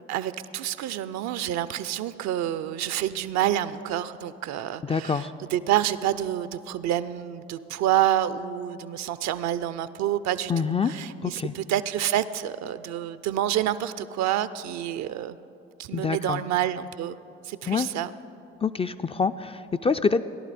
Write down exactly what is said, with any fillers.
Avec tout ce que je mange, j'ai l'impression que je fais du mal à mon corps. Donc, heu, D'accord. au départ, j'ai pas de de problème de poids ou de me sentir mal dans ma peau, pas du tout. Mmh mh. Et c'est OK. peut-être le fait, heu, de de manger n'importe quoi qui, heu, qui me met dans le D'accord. mal un peu. C'est plus Ouais. ça. OK, je comprends. Et toi, est-ce que tu as